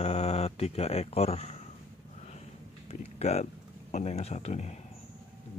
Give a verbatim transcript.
tiga ekor ikan. Mana yang satu nih?